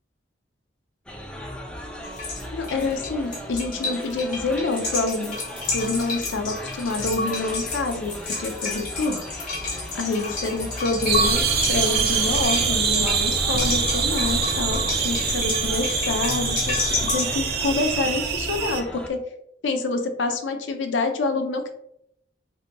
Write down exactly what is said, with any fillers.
Era assim, a gente não podia dizer não pro aluno. Ele não estava acostumado a ouvir lá em casa, ele podia fazer tudo. Aí isso era um problema pra ele de novo, quando lá na escola reclamar e tal, tinha que saber conversar, essas coisas. Ele tem que conversar nem funcionava, porque pensa, você passa uma atividade e o aluno não quer